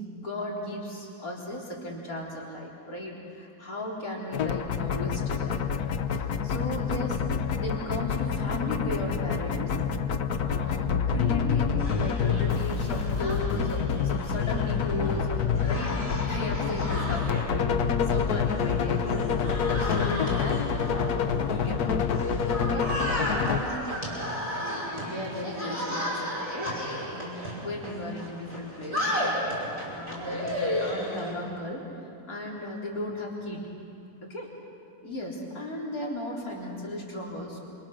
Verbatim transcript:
God gives us a second chance of life, right? How can we like now waste it? So yes, then comes to family way of parents. Uh, creating like relatives of those, some suddenly goes, right? I have seen this happen. So one relatives, so and you can they are very close to us. When you are in a different place, there is an aunt or uncle, and uh, they don't have kid. Okay. Yes, and they are not financially strong also.